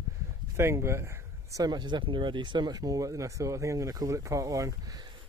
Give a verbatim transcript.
thing, but so much has happened already, so much more work than I thought. I think I'm going to call it part one.